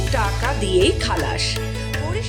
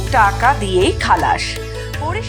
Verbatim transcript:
টাকা দিয়েই খালাস।